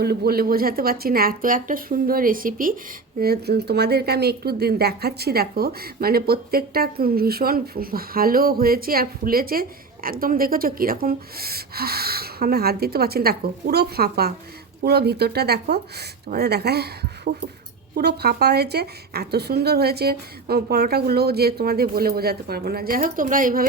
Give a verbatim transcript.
বলে বোঝাতে পারছি না, এত একটা সুন্দর রেসিপি তোমাদেরকে আমি একটু দেখাচ্ছি। দেখো মানে প্রত্যেকটা ভীষণ ভালো হয়েছে আর ফুলেছে একদম। দেখেছো কীরকম, আমি হাত দিতে পারছি না। দেখো পুরো ফাঁপা, পুরো ভিতরটা দেখো, তোমাদের দেখায় পুরো ফাঁপা হয়েছে, এত সুন্দর হয়েছে পরোটাগুলো যে তোমাদের বলে বোঝাতে পারবো না। যাই হোক তোমরা এইভাবে